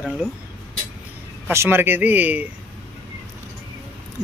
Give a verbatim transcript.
కస్టమర్కి ఇది